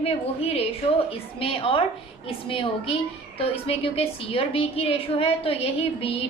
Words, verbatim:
में वही रेशो इसमें और इसमें होगी। तो इसमें क्योंकि सी और बी की रेशो है तो यही बी